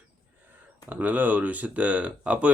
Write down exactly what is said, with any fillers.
அதனால் ஒரு விஷயத்த அப்போ